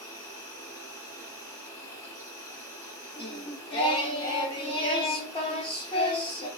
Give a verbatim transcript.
(no speech)